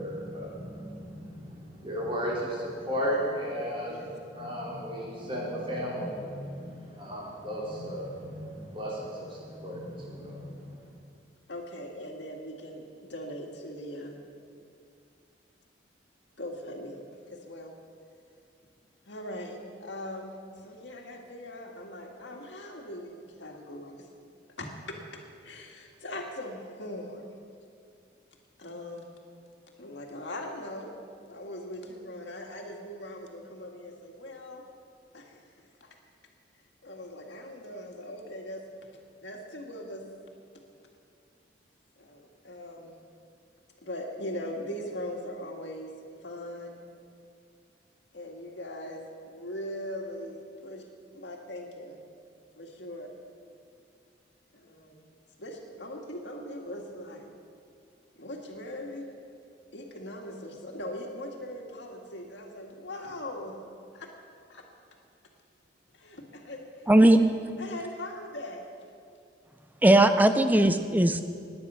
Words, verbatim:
uh, your words of support, and um, we send the family um, those uh, blessings of support as well. Okay, and then we can donate to the uh, GoFundMe as well. All right. Um, so yeah, I got to figure out. I'm like, I'm hallelujah categories. Talk to me. Um, I'm like, oh, I don't know. I was with you wrong. I, I just knew I was gonna come up here and say, well, I was like, I don't know. I was like, okay, that's that's two of us. Um, but you know, these rooms are always fun, and you guys really push my thinking for sure. Um, especially Odie, Odie was like, mortuary economics or something. No, mortuary politics. I was like, wow. I mean, I hadn't heard that. And I, I think it's it's